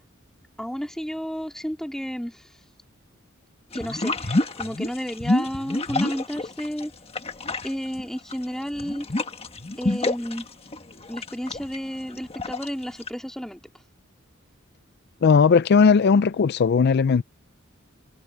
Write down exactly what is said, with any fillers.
aún así yo siento que, que no sé, como que no debería fundamentarse eh, en general eh, la experiencia de, del espectador en la sorpresa solamente. No, pero es que es un, es un recurso, un elemento.